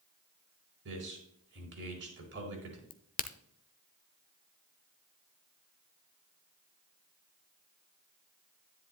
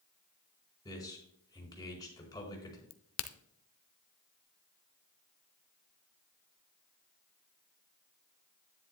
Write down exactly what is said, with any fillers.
This engaged the public attention.